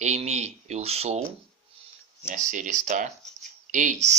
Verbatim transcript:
Em me, eu sou, né? Ser, estar. Eis,